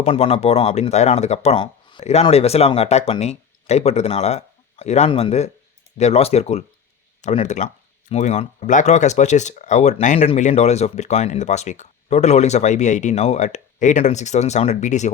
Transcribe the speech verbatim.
Open பண்ண போகிறோம் அப்படின்னு தயாரானதுக்கப்புறம் ஈரானுடைய வெசலை அவங்க அட்டாக் பண்ணி கைப்பற்றதுனால ஈரான் வந்து தேவ் லாஸ்ட் தியர் கூல் அப்படின்னு எடுத்துக்கலாம். Moving on, BlackRock has purchased over nine hundred million dollars of Bitcoin in the past week. Total holdings of I B I T now at eight hundred six thousand seven hundred B T C